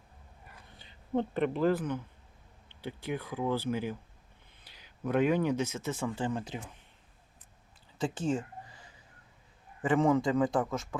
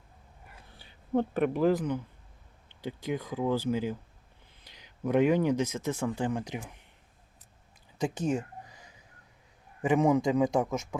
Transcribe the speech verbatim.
От приблизно таких розмірів. В районі десяти сантиметрів. Такі ремонти ми також